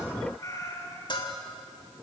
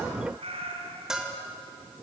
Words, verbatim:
(no speech)